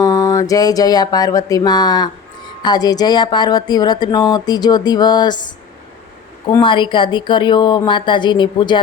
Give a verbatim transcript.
જય જયા પાર્વતીમાં. આજે જયા પાર્વતી વ્રતનો ત્રીજો દિવસ. કુમારિકા દીકરીઓ માતાજીની પૂજા